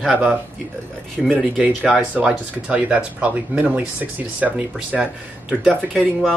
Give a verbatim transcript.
have a, a humidity gauge, guys, so I just could tell you that's probably minimally sixty to seventy percent. They're defecating well.